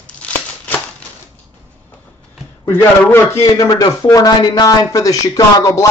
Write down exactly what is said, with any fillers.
We've got a rookie number to four ninety-nine for the Chicago Blackhawks.